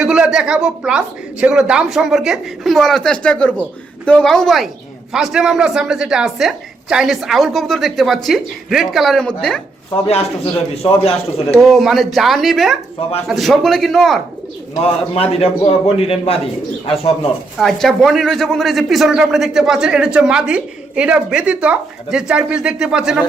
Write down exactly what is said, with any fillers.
এগুলো দেখাবো প্লাস সেগুলো দাম সম্পর্কে বলার চেষ্টা করব। তো বাবু ভাই ফার্স্ট টাইম আমরা সামনে যেটা আছে চাইনিজ আউল কবুতর দেখতে পাচ্ছি রেড কালারের মধ্যে, সবই আটশো টাকা, সবই আটশো টাকা। ও মানে যা নিবে আচ্ছা সবগুলো কি নর? নর মাদিটা বন্ডিনেন মাদি আর সব নর। আচ্ছা বন্ডিন রয়েছে বন্ধুরা, এই যে পিছনটা আপনি দেখতে পাচ্ছেন এটা হচ্ছে মাদি। এটা ব্যতীত যে চার পিস দেখতে পাচ্ছেন